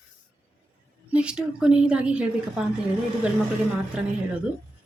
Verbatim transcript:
Next ಕೊನೆಯದಾಗಿ ಹೇಳಬೇಕಪ್ಪ ಅಂತ ಹೇಳಿದ್ರೆ, ಇದು ಗಂಡು ಮಕ್ಕಳಿಗೆ ಮಾತ್ರನೇ ಹೇಳೋದು.